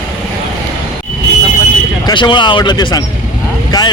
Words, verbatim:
कशामुळे आवडलं ते सांग. काय